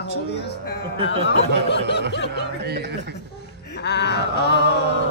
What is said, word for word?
How old he is? How old? How old?